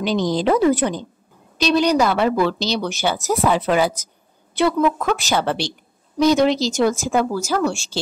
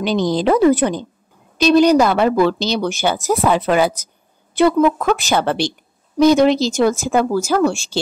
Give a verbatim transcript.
নিয়ে এলো দুজনে। টেবিলে দাবার বোর্ড নিয়ে বসে আছে সারফরাজ, চোখ মুখ খুব স্বাভাবিক, ভেতরে কি চলছে তা বোঝা মুশকিল।